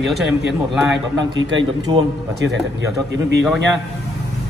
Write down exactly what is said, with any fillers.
Nhớ cho em Tiến một like, bấm đăng ký kênh, bấm chuông và chia sẻ thật nhiều cho Tiến Baby các bác nhá.